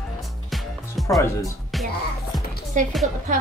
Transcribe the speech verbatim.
Surprises? Yeah. So if you got the purple